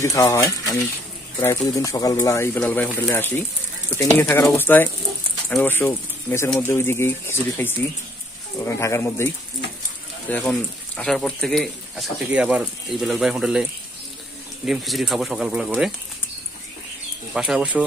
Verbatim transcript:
খাওয়া হয়। আমি প্রায় প্রতিদিন সকালবেলা এই বেলাল ভাই হোটেলে আসি। তো ট্রেনিং এ থাকার অবস্থায় আমি অবশ্য মেসের মধ্যে ওই দিকেই খিচুড়ি খাইছি, ওখানে ঢাকার মধ্যেই। তো এখন আসার পর থেকে আজকে থেকে আবার এই বেলাল ভাই হোটেলে ডিম খিচুড়ি খাবো সকালবেলা করে। পাশে অবশ্য